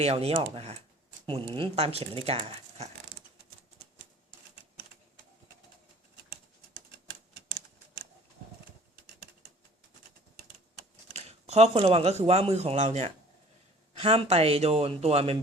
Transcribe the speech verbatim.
เกลียวนี้ออกนะคะหมุนตามเข็มนาฬิกาค่ะข้อควรระวังก็คือว่ามือของเราเนี่ยห้ามไปโดนตัวเมม